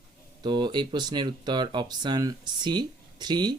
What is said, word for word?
তো এই প্রশ্নের উত্তর অপশান সি, থ্রি